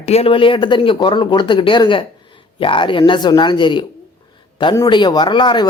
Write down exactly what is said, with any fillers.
பட்டியல் விளையாட்டத்தை நீங்கள் குரல் கொடுத்துக்கிட்டே இருங்க. யார் என்ன சொன்னாலும் சரி, தன்னுடைய வரலாறை